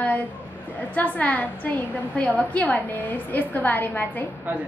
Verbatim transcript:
चस्मा चाहिँ एकदम खोइ अब के भन्ने यसको बारेमा चाहिँ